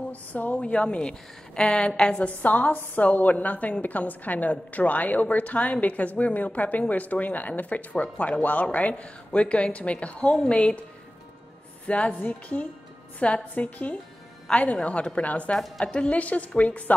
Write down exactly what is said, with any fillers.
So yummy. And as a sauce, so nothing becomes kind of dry over time, because we're meal prepping, we're storing that in the fridge for quite a while, right? We're going to make a homemade tzatziki, tzatziki, I don't know how to pronounce that, a delicious Greek sauce.